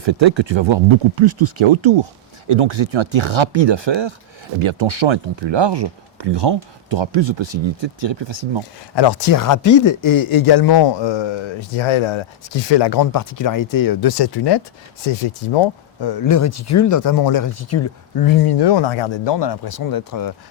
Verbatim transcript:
Le fait est que tu vas voir beaucoup plus tout ce qu'il y a autour. Et donc, si tu as un tir rapide à faire, eh bien, ton champ étant plus large, plus grand, tu auras plus de possibilités de tirer plus facilement. Alors, tir rapide et également, euh, je dirais, la, ce qui fait la grande particularité de cette lunette, c'est effectivement euh, le réticule, notamment le réticule lumineux. On a regardé dedans, on a l'impression d'être euh,